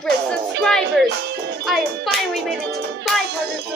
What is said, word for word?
hundred subscribers. I have finally made it to five hundred subscribers.